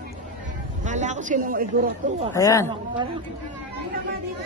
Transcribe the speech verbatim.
Hala ko sino iguro to. Ayan.